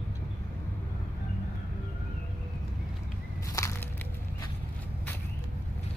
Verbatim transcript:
(no speech)